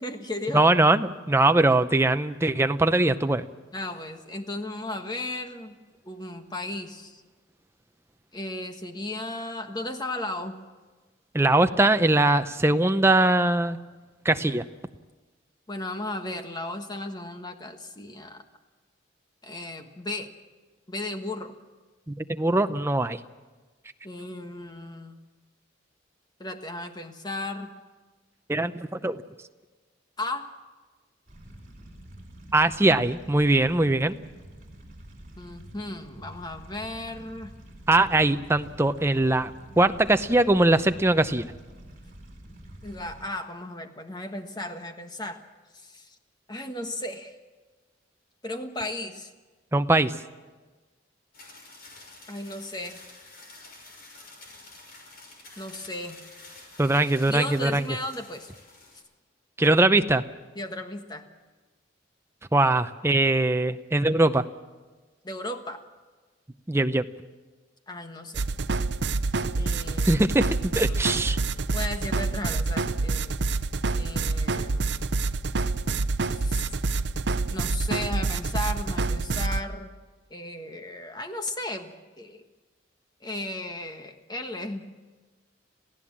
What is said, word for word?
¿Qué día? No, no, no, no, pero te quedan, te quedan un par de días, tú puedes. Ah, pues, entonces vamos a ver un país. Eh, sería. ¿Dónde estaba la O? La O está en la segunda casilla. Bueno, vamos a ver. La O está en la segunda casilla. Eh, B. B de burro. De ese burro no hay. Em, espérate, déjame pensar. Eran cuatro. A. Ah, sí hay. Muy bien, muy bien. Ujú, vamos a ver. Ah, hay tanto en la cuarta casilla como en la séptima casilla. La A, vamos a ver. Pues déjame pensar, déjame pensar. Ay, no sé. Pero es un país. Es un país. Ay, no sé. No sé. Tú tranqui, tú ¿Y tranqui, tú dónde, tranqui. decime dónde, pues? ¿Quieres otra pista? Y otra pista. Fua, eh, es de Europa. De Europa. Yep, yep. Ay, no sé. Eh, voy a decir letras al azar. Eh, eh, no sé, déjame pensar, déjame pensar. Eh, ay, no sé. Eh, eh, L.